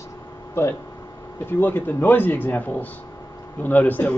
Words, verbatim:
But if you look at the noisy examples, you'll notice that